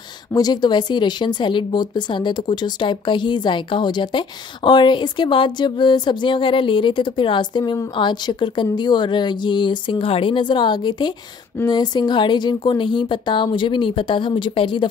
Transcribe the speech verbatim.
मुझे तो वैसे ही रशियन सैलेड बहुत पसंद है, तो कुछ उस टाइप का ही जायका हो जाता है। और इसके बाद जब सब्जियां वगैरह ले रहे थे तो फिर रास्ते में आज शकरकंदी और ये सिंघाड़े नज़र आ गए थे। सिंघाड़े जिनको नहीं पता, मुझे भी नहीं पता था, मुझे पहली